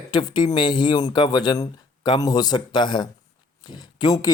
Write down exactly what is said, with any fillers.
activity में ही उनका वज़न कम हो सकता है, क्योंकि